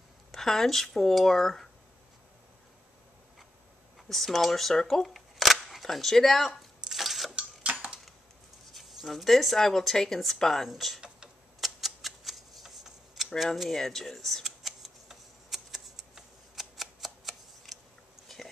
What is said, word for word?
punch for the smaller circle, punch it out. Now this I will take and sponge around the edges.